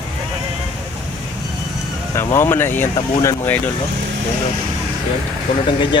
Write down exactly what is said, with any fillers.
Na mo man na iyang tabunan mga idol, no? Yan, tulad ng ganyan.